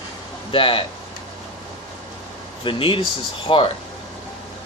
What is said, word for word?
that Vanitas' heart